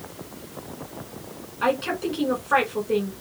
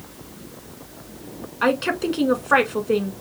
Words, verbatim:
I kept thinking a frightful thing.